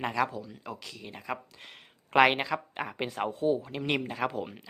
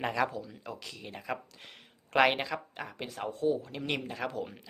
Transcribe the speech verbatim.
นะครับผมโอเคนะครับไกลนะครับอ่าเป็นเสาคู่นิ่มๆนะครับผม